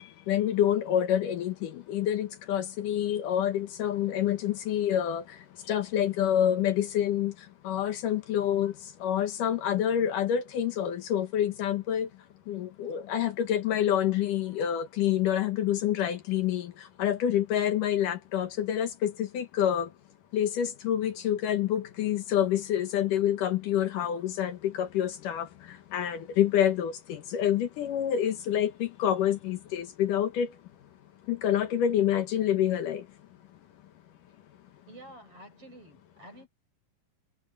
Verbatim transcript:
when we don't order anything. Either it's grocery or it's some emergency uh, stuff like uh, medicine or some clothes or some other other things also. For example, mm, I have to get my laundry uh, cleaned, or I have to do some dry cleaning, or I have to repair my laptop. So there are specific uh, places through which you can book these services, and they will come to your house and pick up your stuff and repair those things. So everything is like big commerce these days. Without it, you cannot even imagine living a life. Yeah, actually, and